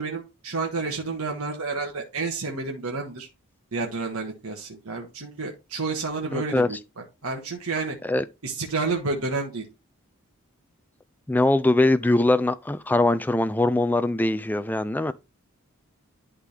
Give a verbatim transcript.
benim şu ana kadar yaşadığım dönemlerde herhalde en sevmediğim dönemdir. Diğer dönemlerle kıyaslayınca. Abi çünkü çoğu insanların Evet, böyle de büyük evet. ihtimal. Abi çünkü yani Evet, istikrarlı bir dönem değil. ne olduğu belli, duyguların karman çorman, hormonların değişiyor falan değil mi?